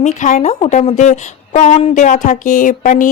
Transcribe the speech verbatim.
আমি খাই না, ওটার মধ্যে প্রন দেওয়া থাকে, পানির